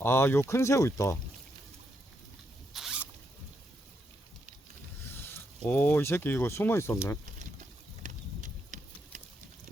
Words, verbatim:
아, 요 큰 새우 있다. 오, 이 새끼 이거 숨어 있었네.